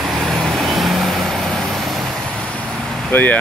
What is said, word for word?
But yeah.